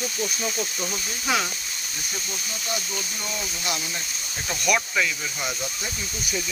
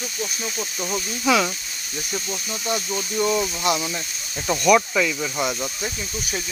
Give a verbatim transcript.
প্রশ্ন করতে হবে হ্যাঁ যে সে প্রশ্নটা যদিও মানে একটা হট টাইপের হয়ে যাচ্ছে কিন্তু সে